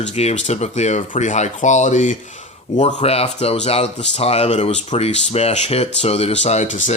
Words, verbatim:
Games typically have pretty high quality. Warcraft uh, was out at this time and it was pretty smash hit, so they decided to say